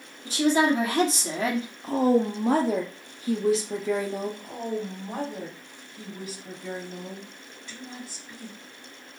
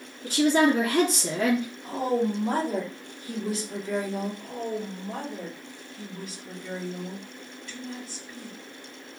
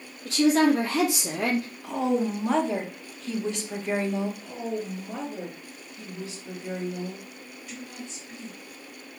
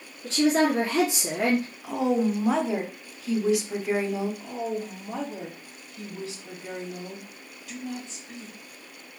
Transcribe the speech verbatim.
But she was out of her head, sir, and... Oh, Mother, he whispered very low. Oh, Mother, he whispered very low. Do not speak.